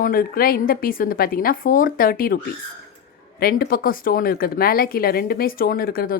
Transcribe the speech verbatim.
Stone இருக்கிற இந்த piece வந்து பார்த்திங்கன்னா ஃபோர் தேர்ட்டி ருபீஸ். ரெண்டு பக்கம் ஸ்டோன் இருக்கிறது, மேலே கீழே ரெண்டுமே ஸ்டோன் இருக்கிறது